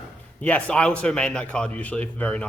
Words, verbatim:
Yes, I also main that card usually. Very nice.